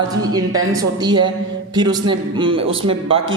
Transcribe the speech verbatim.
ही intense होती है, फिर उसने उसमें बाकी